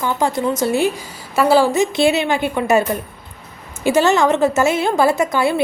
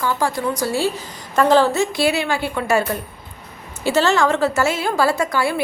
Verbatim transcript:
காப்பாற்றணும்னு சொல்லி தங்களை வந்து கேடயமாக்கி கொண்டார்கள். இதனால் அவர்கள் தலையையும் பலத்த காயம்